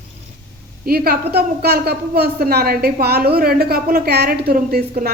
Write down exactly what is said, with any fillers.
ఈ కప్పుతో ముక్కాలు కప్పు పోస్తున్నానండి పాలు. రెండు కప్పులు క్యారెట్ తురుము తీసుకున్నాను.